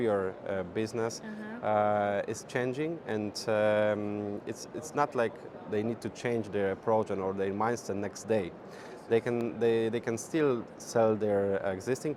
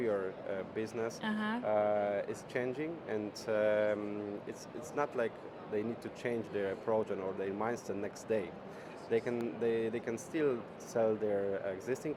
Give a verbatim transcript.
your uh, business uh-huh. uh, is changing, and um, it's it's not like they need to change their approach or their mindset next day. They can they, they can still sell their existing